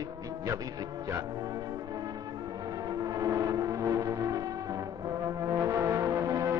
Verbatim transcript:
vivificcia.